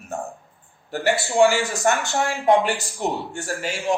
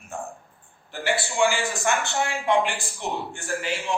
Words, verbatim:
Now, the next one is Sunshine Public School is the name of